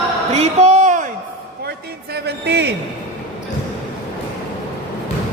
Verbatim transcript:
Three points! fourteen seventeen.